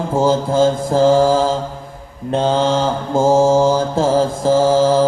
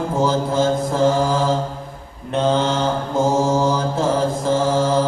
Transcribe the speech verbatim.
พุทธัสสะนะโมตัสสะ